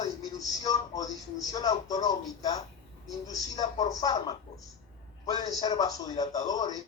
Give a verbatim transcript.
de disminución o disfunción autonómica inducida por fármacos. Pueden ser vasodilatadores,